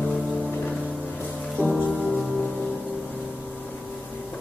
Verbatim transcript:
(no speech)